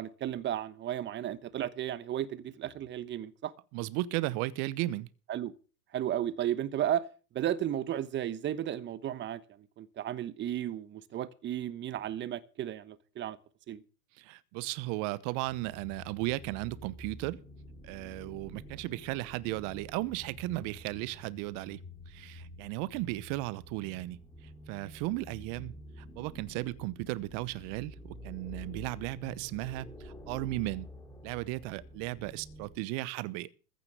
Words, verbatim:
هنتكلم بقى عن هواية معيّنة أنت طلعت هي يعني هوايتك دي في الآخر اللي هي الgaming صح؟ مضبوط كده، هوايتي هي الgaming. حلو، حلو أوي. طيب أنت بقى بدأت الموضوع إزاي؟ إزاي بدأ الموضوع معاك؟ يعني كنت عامل إيه ومستواك إيه؟ مين علّمك؟ كده يعني لو تحكي لي عن التفاصيل. بُص، هو طبعًا أنا أبويا كان عنده كمبيوتر آآ وما كانش بيخلّي حد يقعد عليه أو مش حكاية ما بيخلّيش حد يقعد عليه، يعني هو كان بيقفله على طول يعني. ففي يوم من الأيام بابا كان سايب الكمبيوتر بتاعه شغّال وكان بيلعب لعبة اسمها army men اللعبة ديّة ع لعبة استراتيجية حربية.